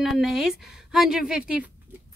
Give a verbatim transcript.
on these, one hundred fifty